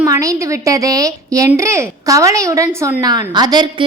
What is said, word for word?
மனைந்து விட்டதே என்று கவலையுடன் சொன்னான். அதற்கு